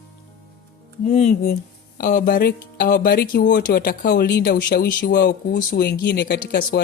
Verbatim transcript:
Mungu awabariki, awabariki wote watakaolinda ushawishi wao kuhusu wengine katika swala